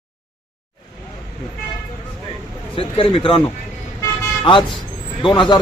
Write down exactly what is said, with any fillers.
शेतकरी मित्रांनो, आज दोन हजार